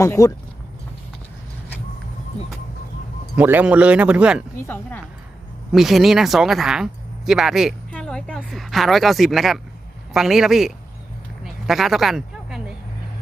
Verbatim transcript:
มังคุดหมดแล้วหมดเลยนะเพื่อนๆมีสองกระถางมีแค่นี้นะสองกระถางกี่บาทพี่ห้าร้อยเก้าสิบห้าร้อยเก้าสิบนะครับฝั่งนี้แล้วพี่ราคาเท่ากันเท่ากันเลย